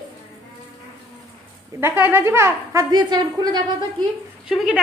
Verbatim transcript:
দেখা না যাবা হাত দিয়েছে এখন খুলে দেখো তো কি সুমি কি